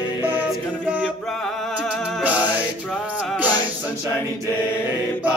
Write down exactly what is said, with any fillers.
It's gonna be a bright, bright, bright, bright, sunshiny day.